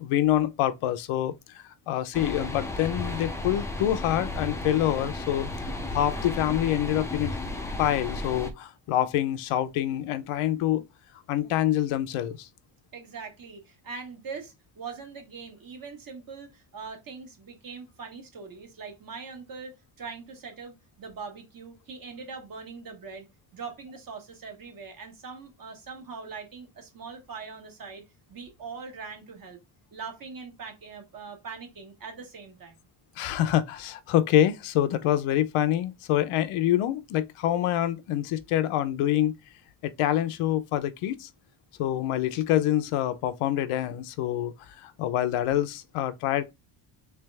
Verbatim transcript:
win on purpose. So, uh, see, uh, but then they pulled too hard and fell over. So, half the family ended up in a pile. So, laughing, shouting, and trying to untangle themselves. Exactly. And this wasn't the game. Even simple uh, things became funny stories. Like my uncle trying to set up the barbecue, he ended up burning the bread, dropping the sauces everywhere, and some uh, somehow lighting a small fire on the side. We all ran to help, laughing and pack, uh, uh, panicking at the same time. Okay, so that was very funny. So, uh, you know, like how my aunt insisted on doing a talent show for the kids. So, my little cousins uh, performed a dance. So, uh, while the adults uh, tried